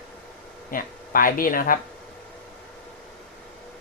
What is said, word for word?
เนี่ยปลายบี้นะครับ